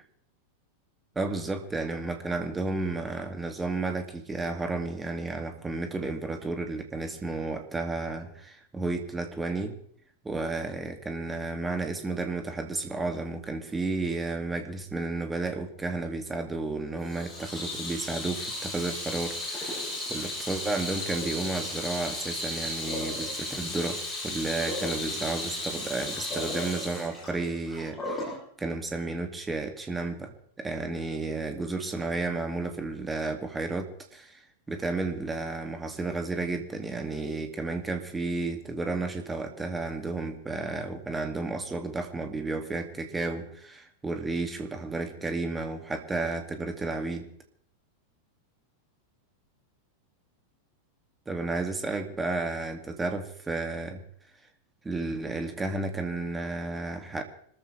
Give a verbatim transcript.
اه بالظبط، يعني هما كان عندهم آه، نظام ملكي كده هرمي، يعني على قمته الإمبراطور اللي كان اسمه وقتها هويت لاتواني. وكان آه، معنى اسمه ده المتحدث الأعظم، وكان في آه، مجلس من النبلاء والكهنة بيساعدوا إن هما يتخذوا بيساعدوه في اتخاذ القرار. والاقتصاد ده عندهم كان بيقوم على الزراعة أساسا، يعني بالذات الذرة، واللي كانوا بيزرعوه باستخدام باستخدام نظام عبقري كانوا مسمينه تشي- تشينامبا، يعني جزر صناعية معمولة في البحيرات بتعمل محاصيل غزيرة جدا. يعني كمان كان في تجارة نشطة وقتها عندهم، ب- وكان عندهم أسواق ضخمة بيبيعوا فيها الكاكاو والريش والأحجار الكريمة وحتى تجارة العبيد. طب أنا عايز أسألك بقى، أنت تعرف آه، ال- الكهنة كان آه، حق